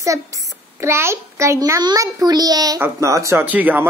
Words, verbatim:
Subscribe करना मत भूलिए। अच्छा ठीक है।